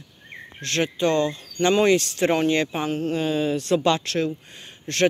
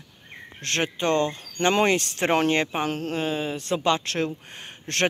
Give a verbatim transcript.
że to na mojej stronie Pan zobaczył, że